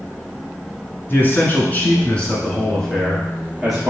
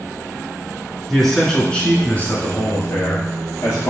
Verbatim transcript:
the essential cheapness of the whole affair, as